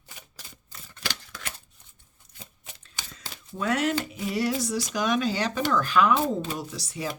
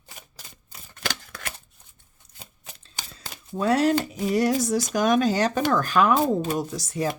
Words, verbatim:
When is this going to happen, or how will this happen?